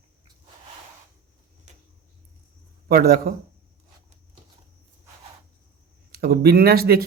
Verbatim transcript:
পরে দেখো দেখো বিন্যাস দেখি